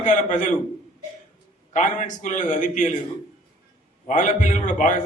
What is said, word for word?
ప్రజలు కాన్వెంట్ స్కూళ్ళలో చదివించలేరు, వాళ్ళ పిల్లలు కూడా బాగా